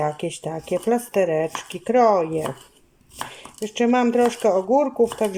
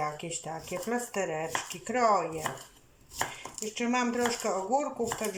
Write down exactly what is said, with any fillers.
Jakieś takie plastereczki kroję. Jeszcze mam troszkę ogórków, także